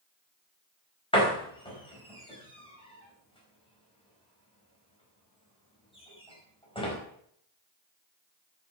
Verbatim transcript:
(no speech)